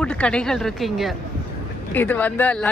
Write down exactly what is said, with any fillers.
Food கடைகள் இருக்கு இங்க. இது வந்து